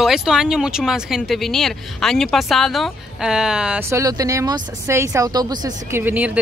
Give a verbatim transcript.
Este año mucho más gente venir. Año pasado uh, solo tenemos seis autobuses que venir de